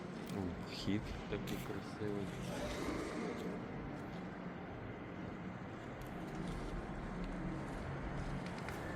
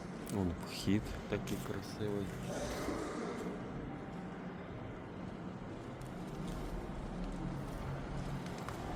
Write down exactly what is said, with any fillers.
О, вхід такий красивий.